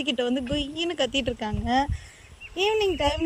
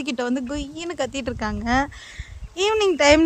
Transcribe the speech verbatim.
கிட்ட வந்து குயின்னு கத்திட்டு இருக்காங்க. Evening time